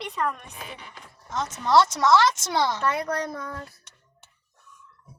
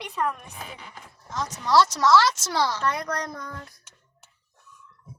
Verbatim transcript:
bir sanmışsın. Atma atma atma. Bay koymaz.